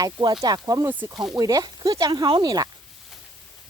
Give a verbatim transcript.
กลัวจากความรู้สึกของอุ้ยเด้คือจังเฮานี่ล่ะ